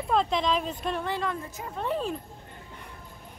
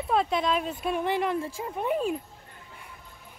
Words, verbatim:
I thought that I was going to land on the trampoline.